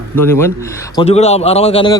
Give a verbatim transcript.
दोन्ही पण मग तिकडे आरामात काय ना